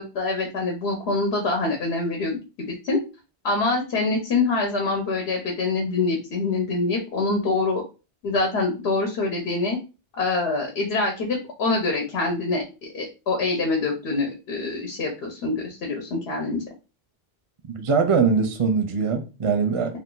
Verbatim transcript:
da evet, hani, bu konuda da, hani, önem veriyor gibisin ama senin için her zaman, böyle, bedenini dinleyip, zihnini dinleyip onun doğru, zaten doğru söylediğini, aaa, idrak edip ona göre kendini, eee, o eyleme döktüğünü, üüü, şey yapıyorsun, gösteriyorsun kendince. Güzel bir analiz sonucu ya. Yani, ben